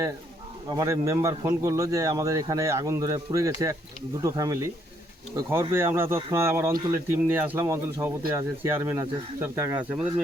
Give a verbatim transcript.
আমাদের member phone করলো যে আমাদের এখানে আগুন ধরে পুড়ে গেছে দুটো ফ্যামিলি। ওই খবর পেয়ে আমরা তৎক্ষণাৎ আমার অঞ্চলের টিম নিয়ে আসলাম। অঞ্চলের সভাপতি আছে, চেয়ারম্যান আছে, সুচার কাকা আছে, আমাদের